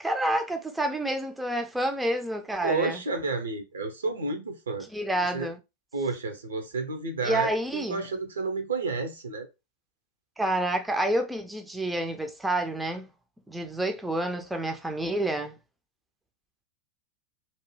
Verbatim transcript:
Caraca, tu sabe mesmo, tu é fã mesmo, cara. Poxa, minha amiga, eu sou muito fã. Que Você, irado. poxa, se você E duvidar é porque eu tô aí, achando que você não me conhece, né? caraca, aí eu pedi de aniversário, né? De dezoito anos pra minha família.